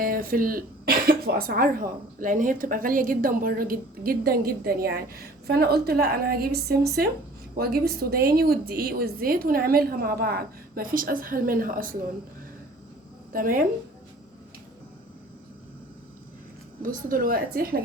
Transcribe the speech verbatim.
في ال... في اسعارها، لان هي بتبقى غاليه جدا بره جد... جدا جدا يعني. فانا قلت لا انا هجيب السمسم واجيب السوداني والدقيق والزيت ونعملها مع بعض، مفيش اسهل منها اصلا. تمام. بصوا دلوقتي احنا